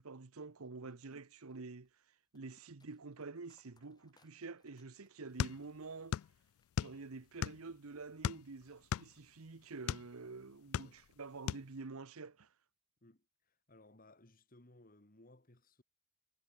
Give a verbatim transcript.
plupart du temps, quand on va direct sur les, les sites des compagnies, c'est beaucoup plus cher. Et je sais qu'il y a des moments, genre il y a des périodes de l'année ou des heures spécifiques euh, où tu peux avoir des billets moins chers. Mm. Alors, bah, justement, euh, moi, perso,